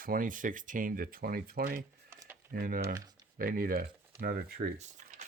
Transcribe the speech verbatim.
twenty sixteen to twenty twenty, and uh, they need a, another tree.